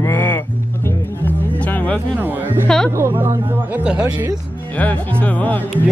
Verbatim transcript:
Turning lesbian or what? No. What the hell she is? Yeah, she said what?